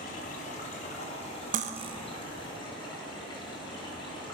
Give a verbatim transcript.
(no speech)